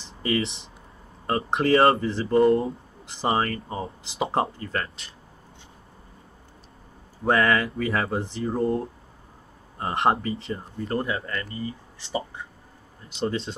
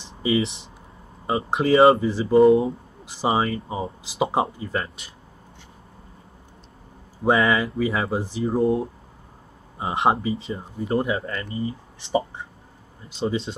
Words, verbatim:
is a clear visible sign of stockout event, where we have a zero uh, heartbeat here. We don't have any stock. So this is